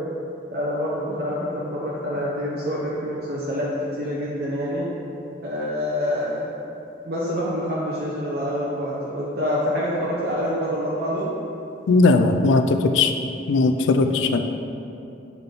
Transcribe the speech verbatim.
أنا برضه بصراحة كنت اتفرجت على أفلام سواء كانت مسلسلات كتيرة جدا يعني. آه بس الواحد ما حبش يشغل عقله بوقت. وأنت في حاجة اتفرجت عليهم بره الأربعة دول؟ لا لا، ما أعتقدش، ما اتفرجتش عليه.